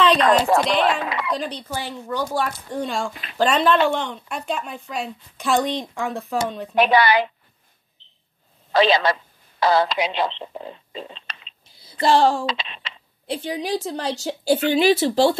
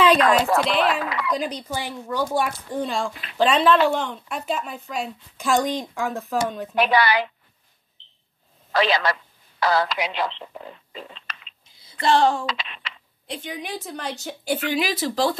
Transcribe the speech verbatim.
Hi guys, today I'm going to be playing Roblox Uno, but I'm not alone. I've got my friend Khalid on the phone with me. Hey guys. Oh yeah, my uh, friend Joshua. So, if you're new to my ch if you're new to both